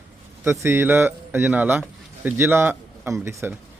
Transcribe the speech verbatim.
ਤਹਿਸੀਲ ਅਜਨਾਲਾ ਤੇ ਜ਼ਿਲ੍ਹਾ ਅੰਮ੍ਰਿਤਸਰ।